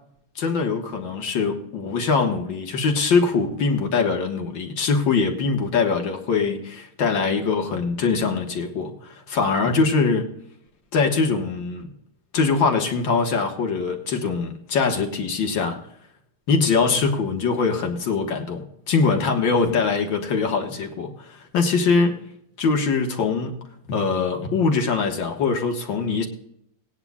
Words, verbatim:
真的有可能是无效努力，就是吃苦并不代表着努力，吃苦也并不代表着会带来一个很正向的结果，反而就是在这种这句话的熏陶下，或者这种价值体系下，你只要吃苦，你就会很自我感动，尽管它没有带来一个特别好的结果。那其实就是从呃物质上来讲，或者说从你